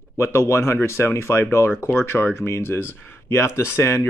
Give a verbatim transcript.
what the one hundred seventy-five dollar core charge means is you have to send